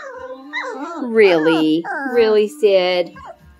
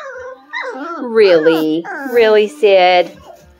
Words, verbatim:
Really? Really, Sid?